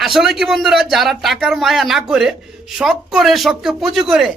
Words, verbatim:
আসলে কি বন্ধুরা, যারা টাকার মায়া না করে শখ করে শখকে পুঁজি করে